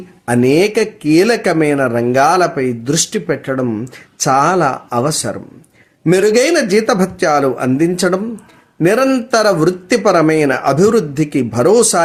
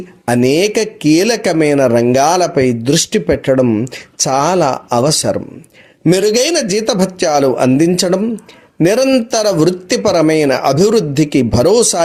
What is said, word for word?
అనేక కీలకమైన రంగాలపై దృష్టి పెట్టడం చాలా అవసరం. మెరుగైన జీతభత్యాలు అందించడం, నిరంతర వృత్తిపరమైన అభివృద్ధికి భరోసా